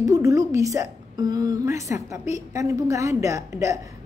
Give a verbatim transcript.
Ibu dulu bisa mm, masak, tapi kan ibu nggak ada, ada